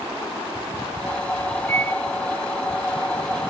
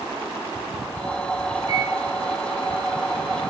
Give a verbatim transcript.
(no speech)